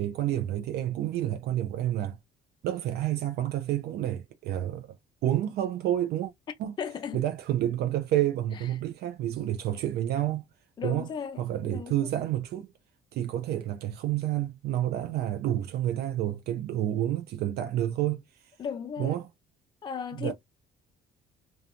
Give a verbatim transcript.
cái quan điểm đấy thì em cũng nhìn lại quan điểm của em là đâu phải ai ra quán cà phê cũng để ờ, uống không thôi đúng không? Người ta thường đến quán cà phê bằng một cái mục đích khác, ví dụ để trò chuyện với nhau đúng Đúng không? rồi, Hoặc là để đúng thư rồi. giãn một chút, thì có thể là cái không gian nó đã là đủ cho người ta rồi, cái đồ uống chỉ cần tạm được thôi Đúng đúng rồi. không? Ờ, thì Dạ.